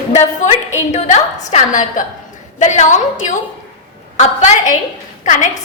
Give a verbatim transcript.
the food into the stomach. The long tube upper end connects